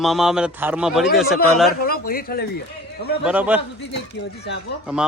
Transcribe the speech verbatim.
મામા અમે થારમાં ભરી દેશે કલર બરોબર.